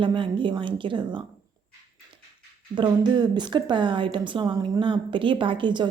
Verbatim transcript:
எல்லாமே அங்கேயே வாங்கிக்கிறது தான். அப்புறம் வந்து பிஸ்கட் ப ஐட்டம்ஸ்லாம் வாங்கினீங்கன்னா பெரிய பேக்கேஜாக